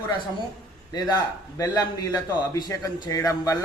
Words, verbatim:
రసము లేదా బెల్లం నీళ్ళతో అభిషేకం చేయడం వల్ల